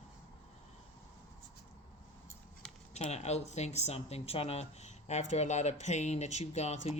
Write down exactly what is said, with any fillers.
Trying to outthink something. Trying to, after a lot of pain that you've gone through,